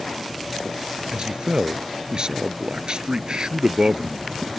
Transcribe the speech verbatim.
As he fell, he saw a black streak shoot above him.